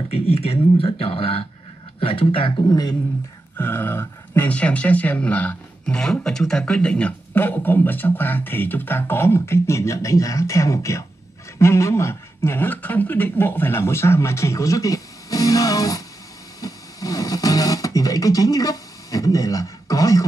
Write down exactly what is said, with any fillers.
cái ý kiến rất nhỏ là là chúng ta cũng nên uh, nên xem xét xem là nếu mà chúng ta quyết định là Bộ có một sách giáo khoa thì chúng ta có một cách nhìn nhận đánh giá theo một kiểu. Nhưng nếu mà nhà nước không quyết định Bộ phải làm một sao mà chỉ có rút kinh nghiệm, thì vậy cái chính cái gốc vấn đề là có hay không